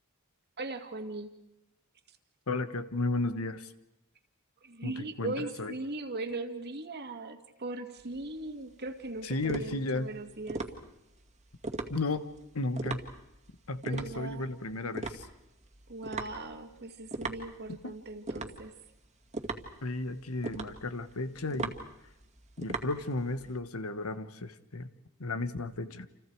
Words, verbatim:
Hola, Juani. Hola, Kat, muy buenos días. ¿Cómo te Sí, hoy encuentras hoy? sí, buenos días. Por fin. Creo que nunca Sí, te hoy había sí dicho ya. buenos días. No, nunca. Apenas hoy fue la Wow, primera vez. wow, pues es muy importante entonces. Hoy hay que marcar la fecha y, y el próximo mes lo celebramos, este, en la misma fecha.